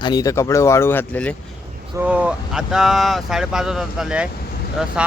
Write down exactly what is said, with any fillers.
आणि इथं कपडे वाळू घातलेले. सो आता साडेपाच वाजता आले आहे. तर